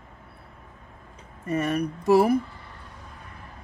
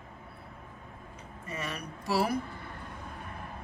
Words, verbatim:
And boom.